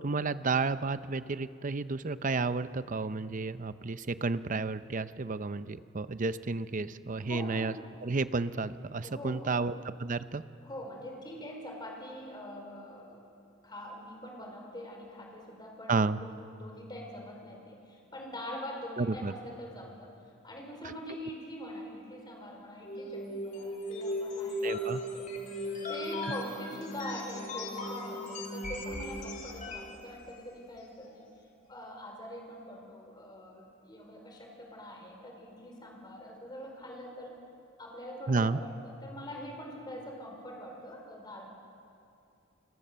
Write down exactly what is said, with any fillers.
तुम्हाला डाळ-भात व्यतिरिक्तही दुसरं काही आवडतं का हो? म्हणजे आपली सेकंड प्रायोरिटी असते बघा म्हणजे अ, जस्ट इन केस अ, हे नाही असलं तर हे पण चालतं. असं कोणता आवडता पदार्थ? हो, म्हणजे ठीक आहे चपाती अ, खा मी पण बनवते आणि खाते सुद्धा, पण हां, दोन दोन्ही टाईम जमत नाही ते. पण डाळ-भात दोन्ही टाईम बरोबर. असलं तर जमतं. आणि दुसरं म्हणजे इडली म्हणा, इडली सांबार म्हणा, इडली चटणी म्हणा, जे आपण अरे नाश्त्यामध्ये वाह! घेतो. ते ना पौष्टिक सुद्धा आहे आणि पोटही पण भरतं. तर ते पण मला कम्फर्ट वाटतं. कारण कधी-कधी काय असतं, की अ, आजारी पण पडलो, अ, एवढं अशक्तपणा आहे, तर इडली सांबार असं सगळं खाल्लं तर आपल्याला थोडं बरं हां. वाटतं. तर मला हे पण सुद्धा याचं कम्फर्ट वाटतं अ, डाळ-भात.